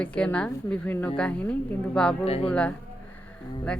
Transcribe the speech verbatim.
কেনা বিভিন্ন কাহিনী, কিন্তু বাবুরগুলা দেখ